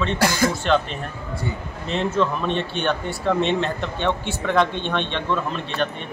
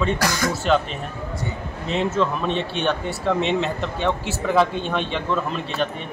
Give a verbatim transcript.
बड़ी दूर दूर से आते हैं जी। मेन जो हवन ये किए जाते हैं, इसका मेन महत्व क्या है और किस प्रकार के यहाँ यज्ञ और हवन किए जाते हैं?